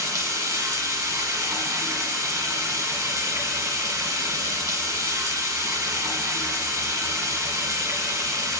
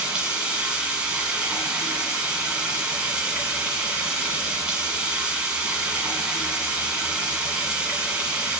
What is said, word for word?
(no speech)